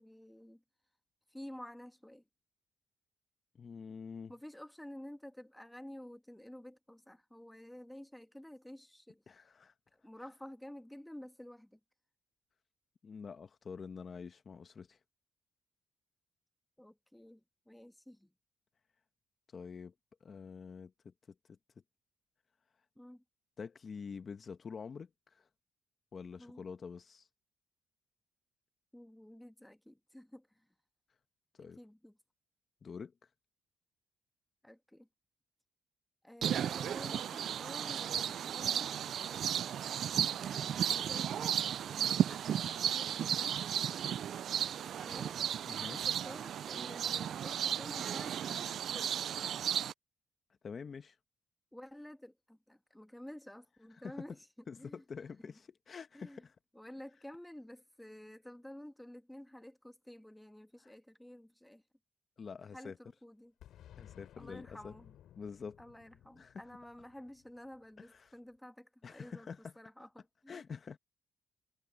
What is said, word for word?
مم، في معاناة شوية. مم. مفيش اوبشن ان انت تبقى غني وتنقله بيت اوسع، هو يا تعيش كده يا تعيش مرفه جامد جدا بس لوحدك. لا، اختار ان انا اعيش مع اسرتي. اوكي ماشي. طيب. آه... ت- ت- ت- ت- مم. تاكلي بيتزا طول عمرك ولا مم. شوكولاتة بس؟ بيتزا اكيد. طيب، اكيد بيتزا. دورك. اوكي. آه سؤال سؤال سؤال سلطة ولا جبنة تمام؟ مهم. بس بشرط ان الصوص يكون بتاعها صرف، تمام ماشي. ولا تبقى بتاعك ما كملش اصلا تمام ماشي. بالظبط، تمام ماشي. ولا تكمل بس تفضلوا انتوا الاتنين حالتكوا ستيبل، يعني مفيش اي تغيير مفيش اي حاجة. لا، حالة هسافر. ركودي. هسافر الله للأسف. يرحمه. بالظبط. الله يرحمه، انا ما ما احبش ان انا ابقى البيست فريند بتاعتك تحت اي ظرف الصراحة.